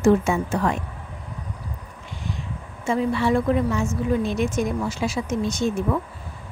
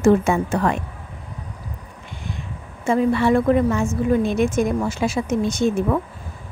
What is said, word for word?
দুর্দান্ত হয়। তো আমি ভালো করে মাছগুলো নেড়ে চেড়ে মশলার সাথে মিশিয়ে দিব।